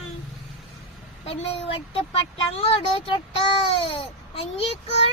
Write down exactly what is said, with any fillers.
പെണ്ണ് വെട്ടപ്പട്ടങ്ങോട് ചൊട്ട്